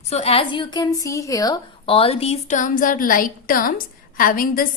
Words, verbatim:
So as you can see here, all these terms are like terms having the